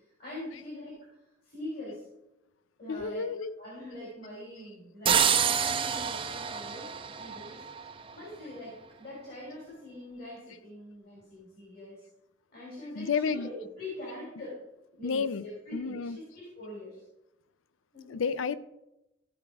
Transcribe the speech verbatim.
And they like serious. Uh, like one, like my grandma, she was watching serials, serials. Once they like that child also seeing and sitting and seeing serials, and she was like They she knows will every character names, name. everything. Mhm. She's just four years. I was like, They, I